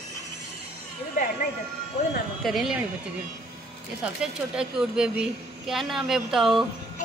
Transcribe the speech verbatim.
करें लिया बच्चे की। ये सबसे छोटा क्यूट बेबी, क्या नाम है बताओ?